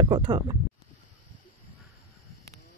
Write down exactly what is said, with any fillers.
কথা হবে।